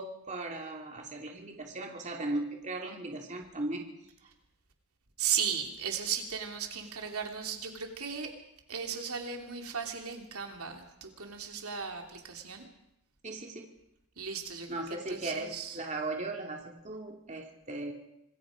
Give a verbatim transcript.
para hacer las invitaciones, o sea, tenemos que crear las invitaciones también. Sí, eso sí tenemos que encargarnos. Yo creo que eso sale muy fácil en Canva. ¿Tú conoces la aplicación? Sí, sí, sí. Listo, yo creo No que sé si quieres, entonces... las hago yo, las haces tú, este,